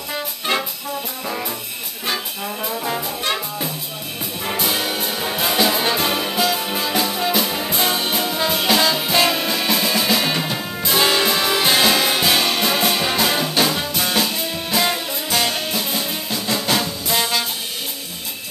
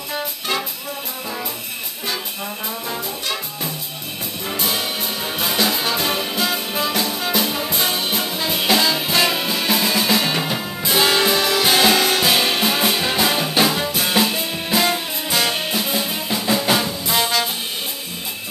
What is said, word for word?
(no speech)